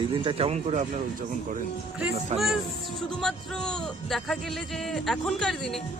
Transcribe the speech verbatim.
এই দিনটা কেমন করে আপনারা উদযাপন করেন? ক্রিসমাস শুধুমাত্র দেখা গেলে যে এখনকার দিনে